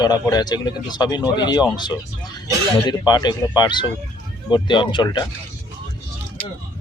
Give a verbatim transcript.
ধরা পড়ে আছে, এগুলো কিন্তু সবই নদীরই অংশ, নদীর পাট, এগুলো পার্শ্ববর্তী অঞ্চলটা।